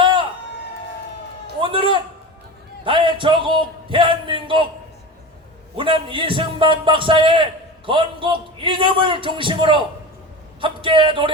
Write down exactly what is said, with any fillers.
오늘은 나의 조국 대한민국 문안 이승만 박사의 건국 이념을 중심으로 함께 노래